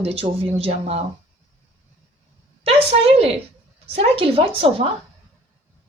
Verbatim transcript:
poder te ouvir no dia mal. Peça a Ele. Será que Ele vai te salvar?